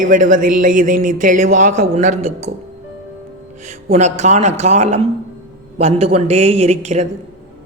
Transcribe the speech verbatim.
கைவிடுவதில்லை. இதை நீ தெளிவாக உணர்ந்துக்கோ. உனக்கான காலம் வந்து கொண்டே இருக்கிறது.